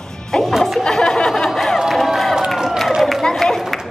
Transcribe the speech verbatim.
え、私なんで